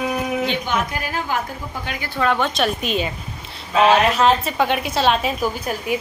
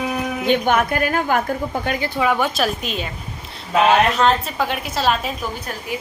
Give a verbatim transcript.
ये वॉकर है ना, वॉकर को पकड़ के थोड़ा बहुत चलती है और हाथ से पकड़ के चलाते हैं तो भी चलती है।